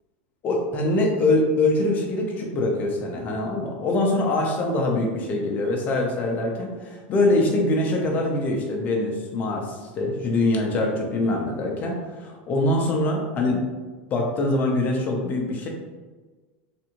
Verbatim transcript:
O hani ne öl ölçülü bir şekilde küçük bırakıyor seni, hani, anladın mı? Ondan sonra ağaçtan daha büyük bir şey geliyor vs. vs. derken böyle, işte, Güneş'e kadar gidiyor, işte, Venüs, Mars, işte, Dünya, cart curt bilmem ne derken. Ondan sonra, hani, baktığın zaman Güneş çok büyük bir şey.